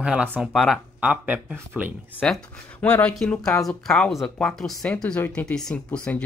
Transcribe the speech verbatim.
relação para a Pepper Flame, certo? Um herói que, no caso, causa quatrocentos e oitenta e cinco por cento de